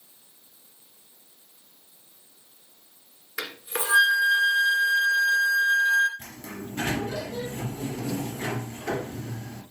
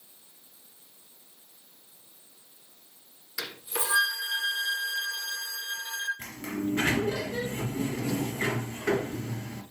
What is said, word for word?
(no speech)